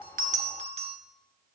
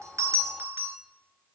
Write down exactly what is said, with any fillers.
(no speech)